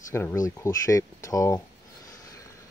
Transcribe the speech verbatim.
It's got a really cool shape, tall.